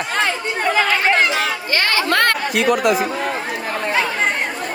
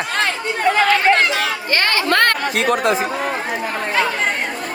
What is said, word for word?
কি করতেছি